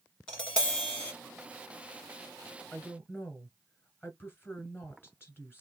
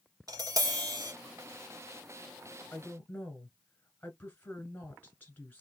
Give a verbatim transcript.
I don't know. I prefer not to do